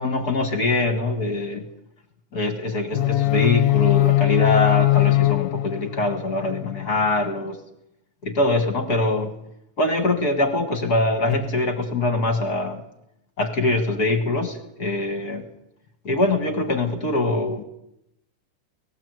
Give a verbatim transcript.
no conoce bien, ¿no? De, este- este- este- estos vehículos, la calidad, tal vez si son un poco delicados a la hora de manejarlos y todo eso, ¿no? Pero bueno, yo creo que de a poco se va, la gente se va a ir acostumbrando más a adquirir estos vehículos. Eh, y bueno, yo creo que en el futuro